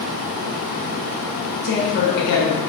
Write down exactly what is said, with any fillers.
Stanford again.